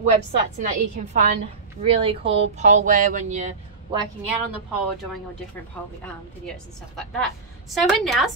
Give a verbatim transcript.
websites and that you can find really cool pole wear when you're working out on the pole or doing your different pole um, videos and stuff like that. So we're now